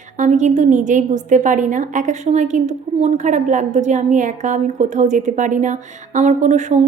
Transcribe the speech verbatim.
আমি কিন্তু নিজেই বুঝতে পারি না। এক এক সময় কিন্তু খুব মন খারাপ লাগতো যে আমি একা, আমি কোথাও যেতে পারি না। আমার কোনো সঙ্গী